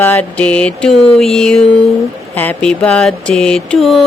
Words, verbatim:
birthday to you, happy birthday to